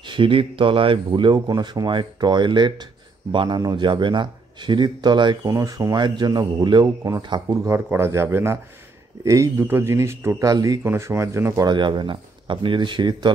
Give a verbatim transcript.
সিঁড়ির তলায় ভুলেও কোনো সময় টয়লেট বানানো যাবে না। সিঁড়ির তলায় কোনো সময়ের জন্য ভুলেও কোনো ঠাকুর ঘর করা যাবে না। এই দুটো জিনিস টোটালি কোনো সময়ের জন্য করা যাবে না। আপনি যদি সিঁড়ির তলায়